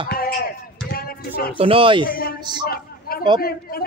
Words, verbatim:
Tunoy. Op.